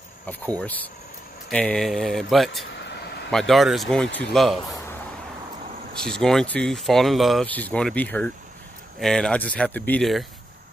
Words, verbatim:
of course. And but my daughter is going to love. She's going to fall in love. She's going to be hurt. And I just have to be there